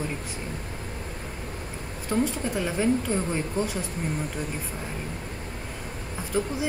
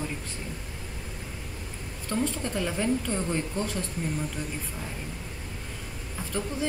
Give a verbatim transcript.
απορρίψει. Αυτό όμως το καταλαβαίνει το εγωικό σας τμήμα του εγκεφάλου. Αυτό που δεν